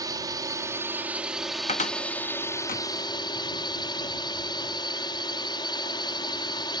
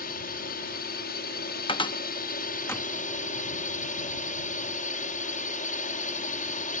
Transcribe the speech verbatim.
(no speech)